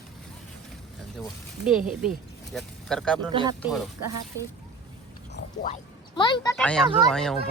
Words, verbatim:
જુઓ બે હે બે એક કરકાબનો ને એક થોડો કહાતે ઓય મન તો અહીંયા આમ જો અહીંયા